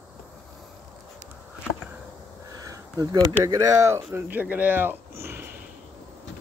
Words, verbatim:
Let's go check it out. Let's check it out.